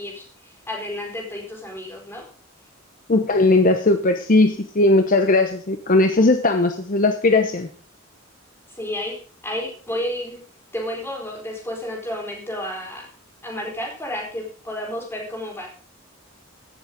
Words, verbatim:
adelante a todos tus amigos, ¿no? Tan linda, súper, sí, sí, sí, muchas gracias. Con eso estamos, esa es la aspiración. Sí, ahí, ahí voy, te vuelvo después en otro momento a, a marcar para que podamos ver cómo va.